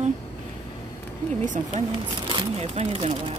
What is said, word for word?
Give me some Funyuns. I haven't had Funyuns in a while.